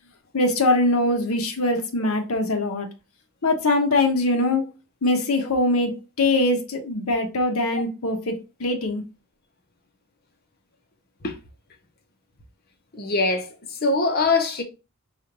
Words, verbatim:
Restaurant knows visuals matters a lot, but sometimes you know messy homemade taste better than perfect plating. Yes, so uh,